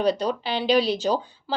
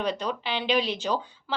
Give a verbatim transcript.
and Lijjo